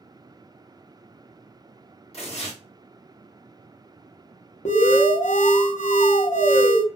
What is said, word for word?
(no speech)